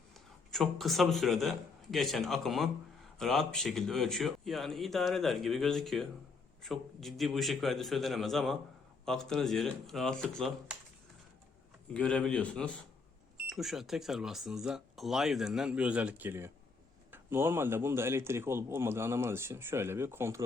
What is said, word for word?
Çok kısa bir sürede geçen akımı rahat bir şekilde ölçüyor. Yani idare eder gibi gözüküyor. Çok ciddi bir ışık verdiği söylenemez ama baktığınız yeri rahatlıkla görebiliyorsunuz. Tuşa tekrar bastığınızda Live denilen bir özellik geliyor. Normalde bunda elektrik olup olmadığı anlamanız için şöyle bir kontrol